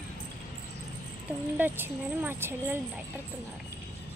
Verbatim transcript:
తొండ వచ్చిందని మా చెల్లెలు భయపడుతున్నారు.